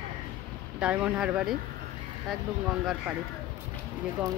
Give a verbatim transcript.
diamond হারবারে একদম গঙ্গার পাড়ে যে গঙ্গা